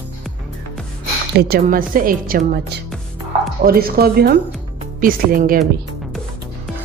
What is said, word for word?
एक चम्मच से एक चम्मच, और इसको अभी हम पीस लेंगे अभी।